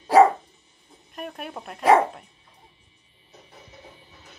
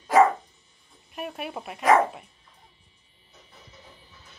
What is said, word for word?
Caiu, caiu, papai, caiu, papai.